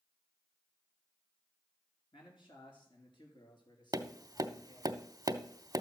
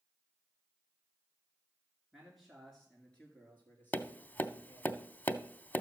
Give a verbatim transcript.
Madame Chas and the two girls were discussing.